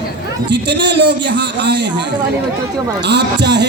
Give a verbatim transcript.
जितने लोग यहाँ आए हैं, आप चाहे